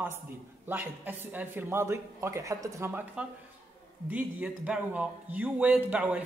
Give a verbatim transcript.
قاصدي. لاحظ السؤال في الماضي اوكي حتى تفهم اكثر. did يتبعها you ويتبعها